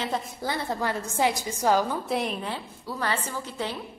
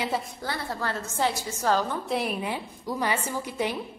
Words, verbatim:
Lá na tabuada do sete, pessoal, não tem, né? O máximo que tem